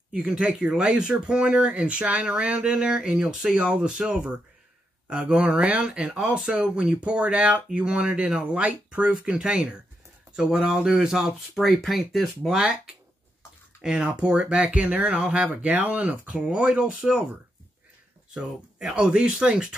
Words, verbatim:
You can take your laser pointer and shine around in there, and you'll see all the silver uh, going around. And also, when you pour it out, you want it in a light-proof container. So what I'll do is I'll spray paint this black, and I'll pour it back in there, and I'll have a gallon of colloidal silver. So, oh, these things